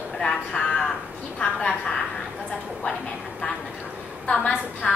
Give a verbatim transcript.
ราคาที่พักราคาอาหารก็จะถูกกว่าในแมนฮัตตันนะคะต่อมาสุดท้าย